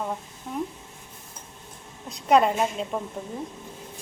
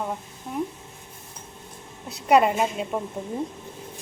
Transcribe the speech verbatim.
कशी करायला लागले पंप घेऊन.